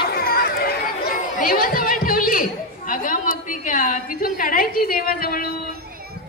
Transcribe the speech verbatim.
देवाजवळ ठेवली. अगं मग ती तिथून काढायची देवाजवळून.